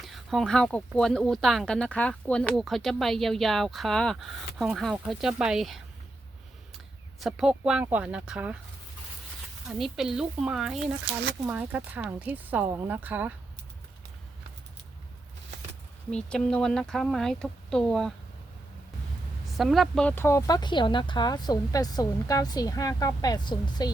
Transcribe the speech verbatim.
ห้องเฮากับกวนอูต่างกันนะคะกวนอูเขาจะใบยาวๆค่ะห้องเฮาเขาจะใบสะโพกกว้างกว่านะคะอันนี้เป็นลูกไม้นะคะลูกไม้กระถางที่สองนะคะมีจำนวนนะคะไม้ทุกตัวสำหรับเบอร์โทรป้าเขียวนะคะศูนย์ แปด ศูนย์ เก้า สี่ ห้า เก้า แปด ศูนย์ สี่